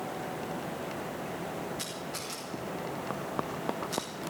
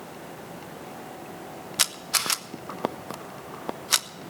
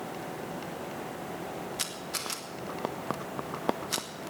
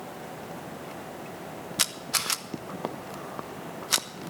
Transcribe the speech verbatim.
(no speech)